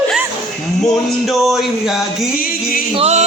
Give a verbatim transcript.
Mundo'y nagiging